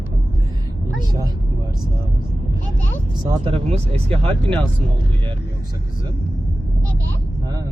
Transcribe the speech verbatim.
İnşaat var sağ olsun. Evet. Sağ tarafımız eski harp binasının olduğu yer mi yoksa kızım? Evet. Ha,